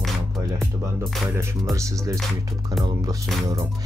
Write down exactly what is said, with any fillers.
paylaştı. Ben de paylaşımları sizler için YouTube kanalımda sunuyorum.